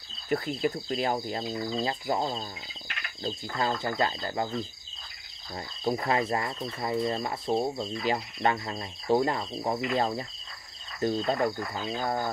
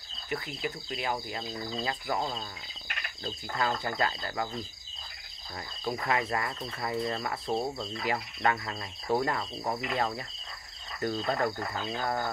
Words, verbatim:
Trước khi kết thúc video thì em nhắc rõ là đồng chí Thao trang trại tại Ba Vì Đấy, công khai giá, công khai mã số và video đăng hàng ngày, tối nào cũng có video nhé. Từ bắt đầu từ tháng